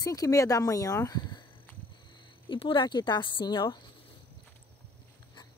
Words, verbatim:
cinco e meia da manhã. E por aqui tá assim, ó.